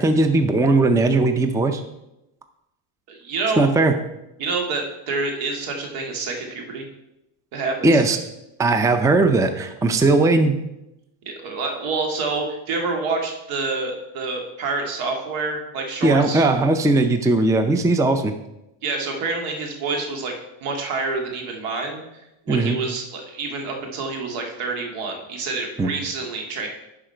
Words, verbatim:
Can't you just be born with a naturally deep voice? You It's know, not fair. you know that there is such a thing as second puberty that happens. Yes, I have heard of that. I'm still waiting. Yeah, like- well, so if you ever watched the the Pirate Software like Yeah, shorts, yeah, I've seen that YouTuber. Yeah, he's he's awesome. yeah, so apparently his voice was like much higher than even mine when he Hmm. was like, even up until he was like thirty-one. He said it recently trained.